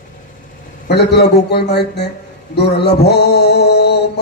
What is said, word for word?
म्हणलं तुला गोकुळ माहित नाही, दोन लभो